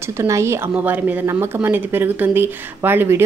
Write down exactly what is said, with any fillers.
అమ్మవారి మీద నమ్మకం అనేది పెరుగుతుంది. వాళ్ళు వీడియో